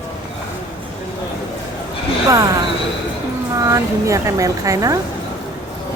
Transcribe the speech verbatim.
বাহ, ইমান ধুনীয়াকৈ মেল খায় না।